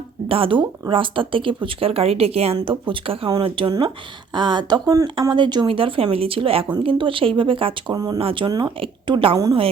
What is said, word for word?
দাদু রাস্তার থেকে ফুচকার গাড়ি ডেকে আনতো ফুচকা খাওয়ানোর জন্য। তখন আমাদের জমিদার ফ্যামিলি ছিল, এখন কিন্তু সেইভাবে কাজকর্ম না জন্য একটু ডাউন হয়ে